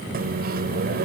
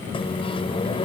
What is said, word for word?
(no speech)